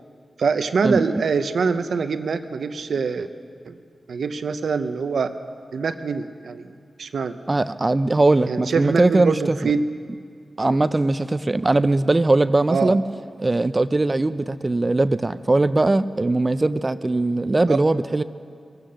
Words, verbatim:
فاشمعنى حلو. ال- اشمعنى مثلا اجيب ماك ما اجيبش ما اجيبش مثلا اللي هو الماك ميني يعني؟ اشمعنى؟ ع- ع- هقول لك يعني مثلا، شايف ما كده الماك ميني كده مش برضه هتفرق. مفيد. عامة مش هتفرق. انا بالنسبة لي هقول لك بقى مثلا، اه. آه، انت قلت لي العيوب بتاعت اللاب بتاعك، فهقول لك بقى المميزات بتاعت اللاب اللي هو اه. بتحل